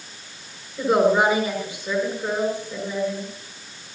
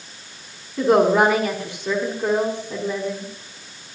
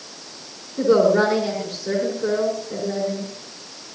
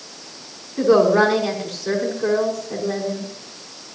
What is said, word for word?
"To go running after servant girls," said Levin.